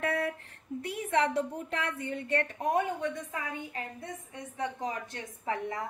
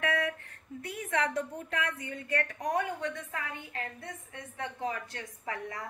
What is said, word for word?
These are the buttas you will get all over the sari, and this is the gorgeous palla.